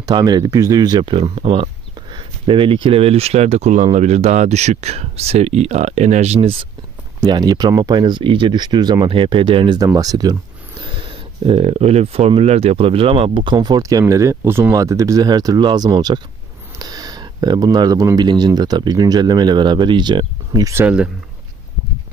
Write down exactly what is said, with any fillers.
tamir edip yüzde yüz yapıyorum. Ama level iki, level üçler de kullanılabilir. Daha düşük enerjiniz, yani yıpranma payınız iyice düştüğü zaman H P değerinizden bahsediyorum. Ee, öyle formüller de yapılabilir ama bu konfor gemleri uzun vadede bize her türlü lazım olacak. Ee, bunlar da bunun bilincinde tabii. Güncellemeyle beraber iyice yükseldi.